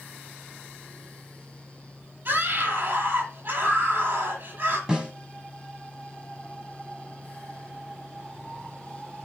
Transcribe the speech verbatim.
(no speech)